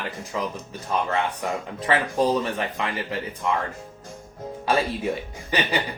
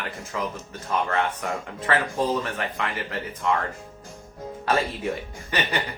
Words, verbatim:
How to control the, the tall grass, so I'm trying to pull them as I find it, but it's hard. I'll let you do it.